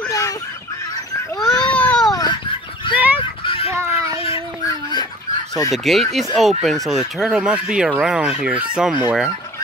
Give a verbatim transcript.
So the gate is open, so the turtle must be around here somewhere.